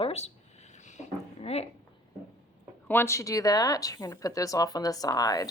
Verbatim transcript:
All right. Once you do that, you're going to put those off on the side.